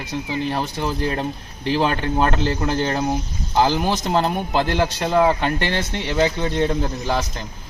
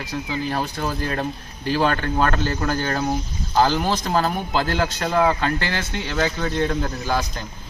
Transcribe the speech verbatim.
తో house to house చేయడం, D watering water లేకుండా చేయడము, ఆల్మోస్ట్ మనము పది లక్షల కంటైనర్స్ని ఎవాక్యువేట్ చేయడం జరిగింది లాస్ట్ టైం.